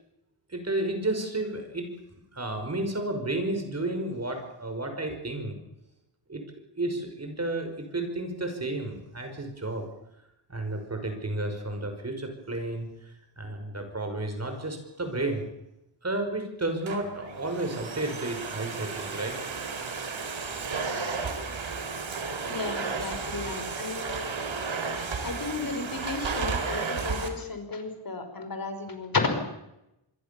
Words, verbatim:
it uh, it just re- it uh, means our brain is doing what uh, what I think it is. It uh, it will think the same as its job, and uh, protecting us from the future plane. And the problem is not just the brain, uh, which does not always update its eyes, I think, right? Yeah, exactly. And I think the repetition of every single sentence, the embarrassing moment.